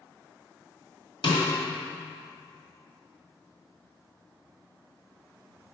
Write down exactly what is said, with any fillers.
(no speech)